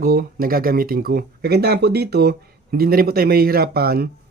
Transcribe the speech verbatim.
na gagamitin ko. Kagandahan po dito, hindi na rin po tayo mahihirapan